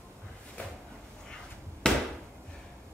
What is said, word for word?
(no speech)